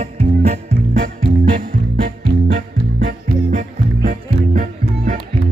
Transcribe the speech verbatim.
(no speech)